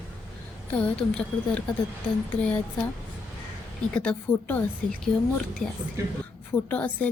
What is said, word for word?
तर तुमच्याकडे जर का दत्तात्रेयाचा एखादा फोटो असेल किंवा मूर्ती असेल, फोटो असेल